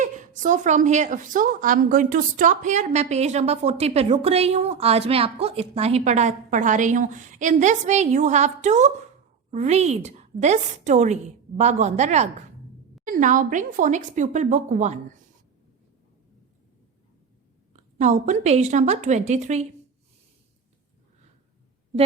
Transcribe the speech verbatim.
So from here so I am going to stop hair. मैं page number forty पे रुक रही हूँ। आज मैं आपको इतना ही पढ़ा पढ़ा रही हूँ। In this way you have to read this story bug on the rug. Now bring phoenix pupil book one. Now open page number twenty-three.